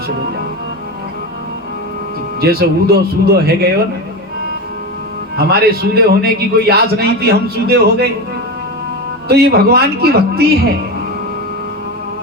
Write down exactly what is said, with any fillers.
जैसे ऊदो सूदो है गए हो ना, हमारे सूदे होने की कोई आस नहीं थी, हम सूदे हो गए। तो ये भगवान की भक्ति है।